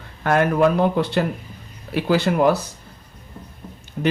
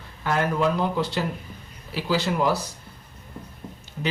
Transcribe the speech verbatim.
And one more question equation was